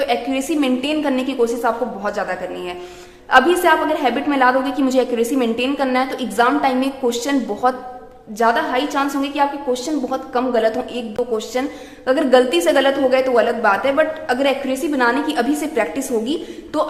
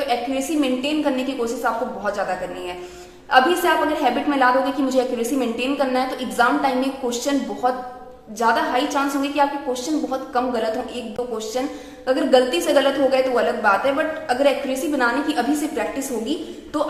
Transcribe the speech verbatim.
Accuracy maintain करने की कोशिश आपको बहुत ज्यादा करनी है। अभी से आप अगर हैबिट में ला दोगे कि मुझे एक्यूरेसी मेंटेन करना है, तो एग्जाम टाइम में क्वेश्चन बहुत ज्यादा हाई चांस होंगे कि आपके क्वेश्चन बहुत कम गलत हो, एक दो क्वेश्चन अगर गलती से गलत हो गए तो अलग बात है, बट अगर एक्यूरेसी बनाने की अभी से प्रैक्टिस होगी तो